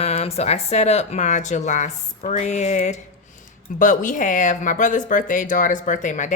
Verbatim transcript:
Um, so I set up my July spread. But we have my brother's birthday, daughter's birthday, my